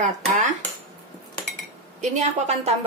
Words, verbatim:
rata. Ini aku akan tambah